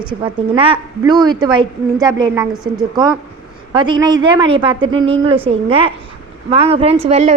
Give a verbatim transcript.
வச்சு பார்த்தீங்கன்னா blue with white ninja plate நாங்கள் செஞ்சுருக்கோம். பார்த்தீங்கன்னா இதே மாதிரியை பார்த்துட்டு நீங்களும் செய்யுங்க. வாங்க ஃப்ரெண்ட்ஸ் வெளில